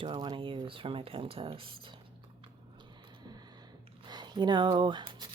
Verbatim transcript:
do I want to use for my pen test? You know,